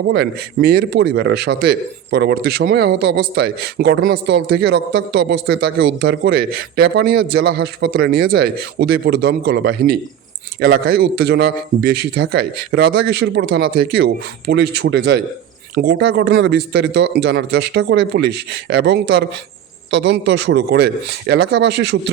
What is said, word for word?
বলেন মেয়ের পরিবারের সাথে। পরবর্তী সময়ে আহত অবস্থায় ঘটনাস্থল থেকে রক্তাক্ত অবস্থায় তাকে উদ্ধার করে টেপানিয়া জেলা হাসপাতালে নিয়ে যায় উদয়পুর দমকল বাহিনী। এলাকায় উত্তেজনা বেশি থাকায় রাধাকিশোরপুর থানা থেকেও পুলিশ ছুটে যায়। গোটা ঘটনার বিস্তারিত জানার চেষ্টা করে পুলিশ এবং তার তদন্ত শুরু করে। এলাকাবাসী সূত্রে